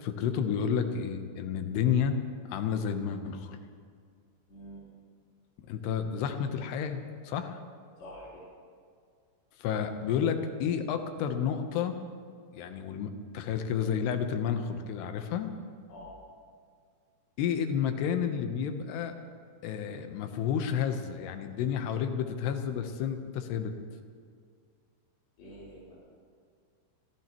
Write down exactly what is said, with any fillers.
فكرته بيقول لك ايه، ان الدنيا عامله زي المنخل. انت زحمه الحياه، صح؟ صح كده. فبيقول لك ايه اكتر نقطه، يعني والم... تخيل كده زي لعبه المنخل كده، عارفها؟ اه. ايه المكان اللي بيبقى آه ما فيهوش هز، يعني الدنيا حواليك بتتهز بس انت ثابت؟ ايه هي بقى؟